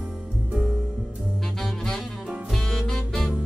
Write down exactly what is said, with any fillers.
(no speech)